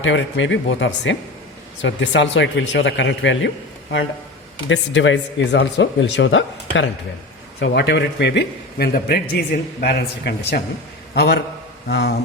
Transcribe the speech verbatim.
whatever it may be, both are same. So this also it will show the current value, and this device is also will show the current value. So whatever it may be, when the bridge is in balanced condition, our uh,